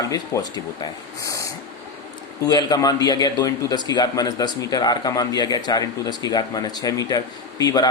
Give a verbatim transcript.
Always positive होता है। To L का मान दिया गया दो इंटू दस की घात माइनस दस मीटर, आर का मान दिया गया चार इंटू दस की घात माइनस छः मीटर, पी बराबर